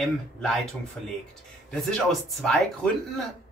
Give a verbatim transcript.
M-Leitung verlegt. Das ist aus zwei Gründen